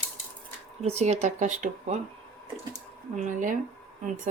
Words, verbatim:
ರುಚಿಗೆ ತಕ್ಕಷ್ಟು ಉಪ್ಪು, ಆಮೇಲೆ ಒಂದು